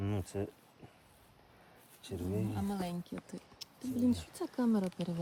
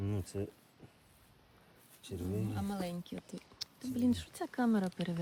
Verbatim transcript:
Ну, це червиві. А маленькі тут. Та, блін, що ця камера перевіряє?